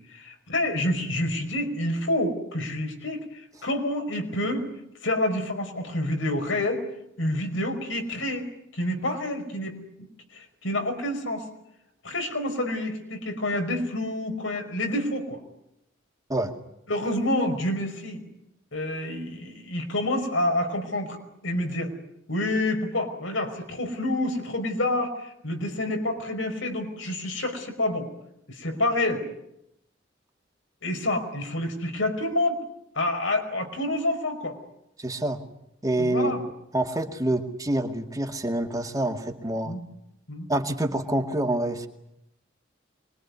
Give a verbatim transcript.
Après, je, je me suis dit, il faut que je lui explique comment il peut faire la différence entre une vidéo réelle et une vidéo qui est créée, qui n'est pas réelle, qui n'est, qui n'a aucun sens. Après, je commence à lui expliquer quand il y a des flous, quand il y a les défauts, quoi. Ouais. Heureusement, Dieu merci, euh, il, il commence à, à comprendre et me dire, oui, papa, regarde, c'est trop flou, c'est trop bizarre, le dessin n'est pas très bien fait, donc je suis sûr que c'est pas bon. C'est pas réel. Et ça, il faut l'expliquer à tout le monde, à, à, à tous nos enfants, quoi. C'est ça. Et voilà. En fait, le pire du pire, c'est même pas ça, en fait, moi. Un petit peu pour conclure, on va essayer.